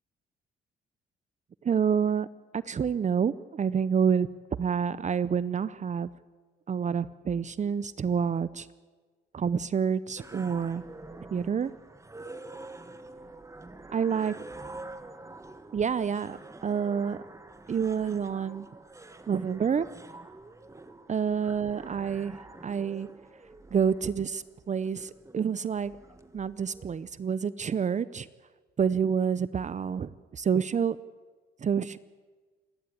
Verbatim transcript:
So actually, no. I think I will. Ha- I will not have a lot of patience to watch concerts or theater. I like. Yeah, yeah. Uh, it was on November. Uh, I I go to this place. It was like not this place. It was a church, but it was about social social